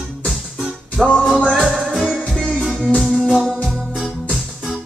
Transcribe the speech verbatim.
Don't let me be alone.